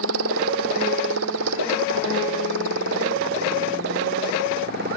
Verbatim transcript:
(no speech)